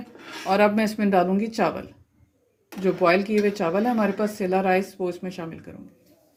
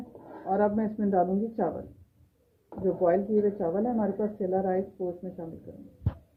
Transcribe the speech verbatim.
और अब मैं इसमें डालूँगी चावल, जो बॉयल किए हुए चावल है हमारे पास, सेला राइस, वो इसमें शामिल करूँगी।